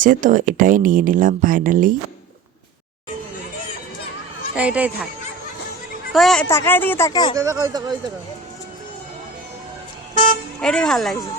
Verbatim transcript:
হচ্ছে, তো এটাই নিয়ে নিলাম ফাইনালি। এটাই থাক, টাকা এদিকে টাকা, এটাই ভালো লাগছে।